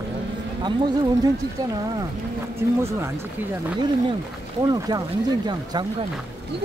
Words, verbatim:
앞모습 엄청 찍잖아. 뒷모습은 안 찍히잖아. 예를 들면 오늘 그냥 완전 그냥 장관이야.